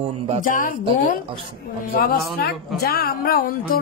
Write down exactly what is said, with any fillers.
যা গুণ অবস্থা যা আমরা অন্তর